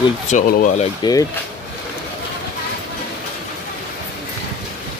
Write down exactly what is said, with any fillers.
गुलचौल वाला गेट।